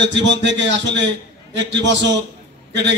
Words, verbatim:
জীবন থেকে আসলে একটি বছর কেটে